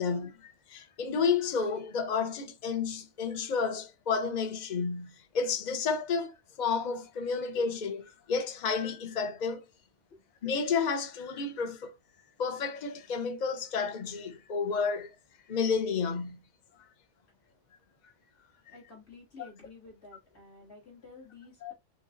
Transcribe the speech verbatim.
them. In doing so, the orchid ens- ensures pollination. It's deceptive form of communication, yet highly effective. Nature has truly perf- perfected chemical strategy over millennia. I completely agree with that, and I can tell these